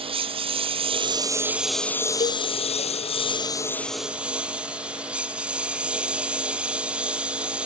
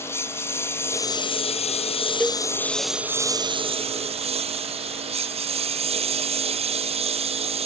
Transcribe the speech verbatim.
(no speech)